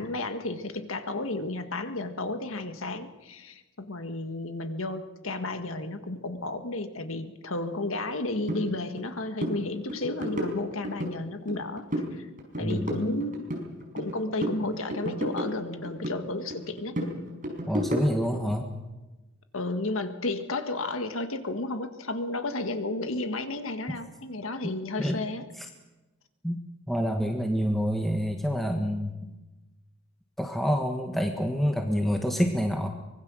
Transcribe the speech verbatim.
mấy ảnh thì sẽ chụp ca tối, ví dụ như là tám giờ tối tới hai giờ sáng, xong rồi mình vô ca ba giờ thì nó cũng ổn ổn đi, tại vì thường con gái đi đi về thì nó hơi hơi nguy hiểm chút xíu thôi, nhưng mà vô ca ba giờ nó cũng đỡ, tại vì cũng cũng công ty cũng hỗ trợ cho mấy chỗ ở gần gần cái chỗ tổ sự kiện đó. Ồ, sướng vậy luôn hả? Ừ, nhưng mà thì có chỗ ở vậy thôi chứ cũng không có không đâu có thời gian ngủ nghỉ gì mấy mấy ngày đó đâu, mấy ngày đó thì hơi phê á. Ngoài làm việc là nhiều người vậy chắc là có khó không? Tại cũng gặp nhiều người toxic này nọ.